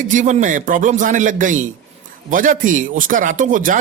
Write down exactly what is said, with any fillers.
जीवन में प्रॉब्लम्स आने लग गई, वजह थी उसका रातों को जाग